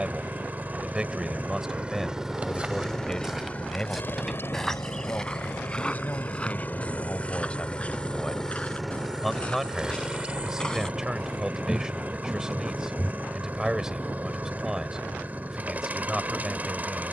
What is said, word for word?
The victory there must have been for the fortification of the naval base. Well, there is no indication of the whole force having been deployed. On the contrary, we see them turn to cultivation of Chersonese and to piracy for want of supplies. Phoenix did not prevent their gain